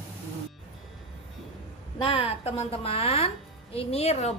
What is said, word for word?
Nah teman-teman, ini rebus